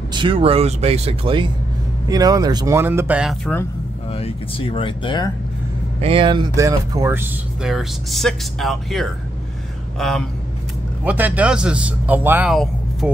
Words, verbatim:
two rows basically, you know, and there's one in the bathroom, uh, you can see right there. And then of course there's six out here. Um, what that does is allow